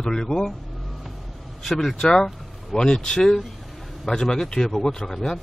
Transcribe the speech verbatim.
돌리고 십일자 원위치 마지막에 뒤에 보고 들어가면